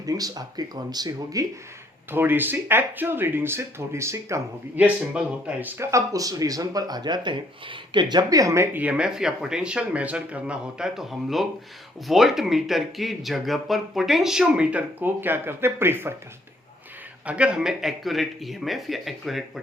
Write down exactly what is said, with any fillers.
Readings आपकी कौन सी होगी, थोड़ी सी एक्चुअल रीडिंग से थोड़ी सी कम होगी। ये सिंबल होता है इसका। अब उस रीज़न पर आ जाते हैं कि जब भी हमें ईएमएफ या पोटेंशियल मेजर करना होता है तो हम लोग वोल्ट मीटर की जगह पर पोटेंशियोमीटर को क्या करते हैं, प्रीफर करते हैं। अगर हमें एक्यूरेट ईएमएफ या एक्यूरेट